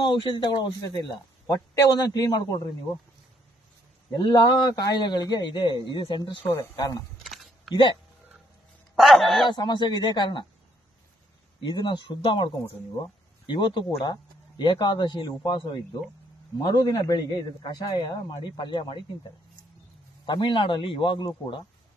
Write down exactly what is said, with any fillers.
ಔಷಧಿ ತಗೊಳ್ಳೋ ಅವಶ್ಯಕತೆ ಇಲ್ಲ. ಹೊಟ್ಟೆ ಒಂದನ್ನು ಕ್ಲೀನ್ ಮಾಡ್ಕೊಳ್ರಿ ನೀವು. ಎಲ್ಲಾ ಕಾಯಿಲೆಗಳಿಗೆ ಇದೆ ಇದು ಸೆಂಟ್ರಲ್ ಸ್ಟೋರ್ ಕಾರಣ. ಇದೆ ಎಲ್ಲ ಸಮಸ್ಯೆಗೆ ಇದೇ ಕಾರಣ. ಇದನ್ನ ಶುದ್ಧ ಮಾಡ್ಕೊಂಡ್ಬಿಟ್ರಿ ನೀವು. ಇವತ್ತು ಕೂಡ ಏಕಾದಶಿಯಲ್ಲಿ ಉಪವಾಸವಿದ್ದು ಮರುದಿನ ಬೆಳಿಗ್ಗೆ ಇದಕ್ಕೆ ಕಷಾಯ ಮಾಡಿ ಪಲ್ಯ ಮಾಡಿ ತಿಂತಾರೆ. ತಮಿಳುನಾಡಲ್ಲಿ ಇವಾಗಲೂ ಕೂಡ